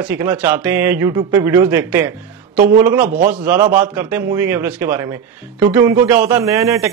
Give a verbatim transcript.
सीखना चाहते हैं, यूट्यूब पे वीडियोस देखते हैं, तो वो लोग ना बहुत ज्यादा बात करते हैं मूविंग एवरेज के बारे में, क्योंकि उनको क्या होता है नया नया